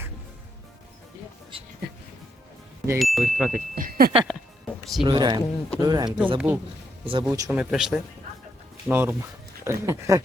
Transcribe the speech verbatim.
Я їх буду втратити. Провіряємо, провіряємо. Ти забув, забув, чого ми прийшли? Норм.